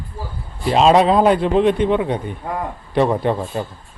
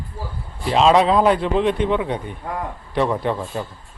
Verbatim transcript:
ते आडा घालायचं बघ ती बरं का ती तेव्हा तेव्हा तेव्हा